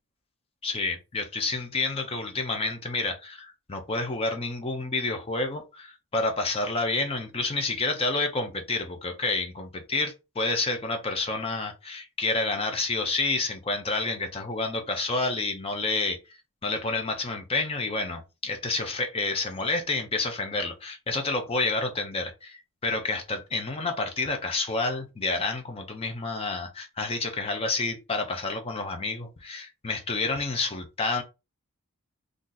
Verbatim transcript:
Sí, yo estoy sintiendo que últimamente, mira, no puedes jugar ningún videojuego para pasarla bien, o incluso ni siquiera te hablo de competir, porque ok, en competir puede ser que una persona quiera ganar sí o sí, y se encuentra alguien que está jugando casual y no le, no le pone el máximo empeño, y bueno, este se, ofe- eh, se molesta y empieza a ofenderlo. Eso te lo puedo llegar a entender. Pero que hasta en una partida casual de Arán, como tú misma has dicho que es algo así para pasarlo con los amigos, me estuvieron insultando.